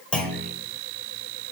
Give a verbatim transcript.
(no speech)